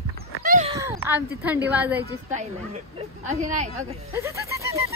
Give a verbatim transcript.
आमची थंडी वाजायची स्टाईल आहे अशी नाही.